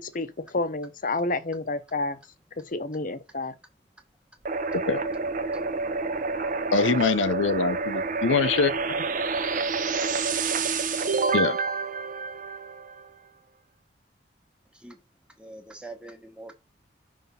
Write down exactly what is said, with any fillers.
speak before me, so I'll let him go first because he unmuted first. Okay. Oh, he might not have realized. You want to share? Yeah. Keep uh, this happening anymore.